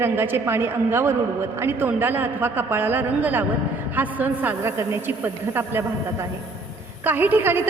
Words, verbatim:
रंगाचे पाणी अंगावर उडवत आणि तोंडाला अथवा कपाळाला रंग लावत हा सण साजरा करण्याची पद्धत आपल्या भारतात आहे. काही ठिकाणी